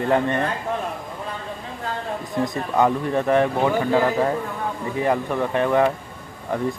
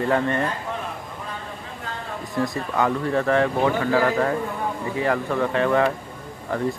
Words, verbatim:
केला में है, इसमें सिर्फ आलू ही रहता है, बहुत ठंडा रहता है। देखिए आलू सब रखा हुआ है अभी।